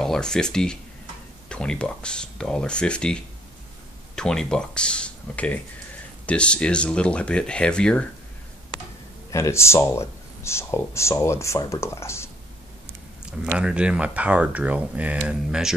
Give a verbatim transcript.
one fifty, twenty bucks. one fifty, twenty bucks. Okay, this is a little bit heavier, and it's solid, solid, solid fiberglass. I mounted it in my power drill and measured